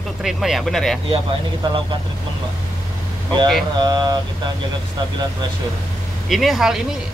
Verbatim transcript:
Untuk treatment ya, benar ya? Iya Pak, ini kita lakukan treatment Pak. Biar okay. uh, kita jaga kestabilan pressure. Ini hal ini